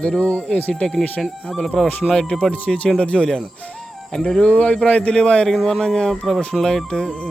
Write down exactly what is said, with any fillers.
ഇതൊരു A C technician അതുപോലെ പ്രൊഫഷണലായിട്ട് പഠിച്ച് ചെയ്യേണ്ട ഒരു ജോലിയാണ്. എൻ്റെ ഒരു അഭിപ്രായത്തിൽ വയറിംഗ് എന്ന് പറഞ്ഞു കഴിഞ്ഞാൽ പ്രൊഫഷണലായിട്ട്